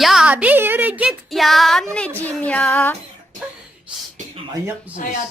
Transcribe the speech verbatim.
Ya bir yürü git ya anneciğim ya. Manyak mısınız?